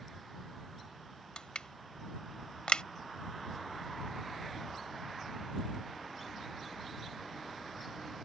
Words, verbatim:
(no speech)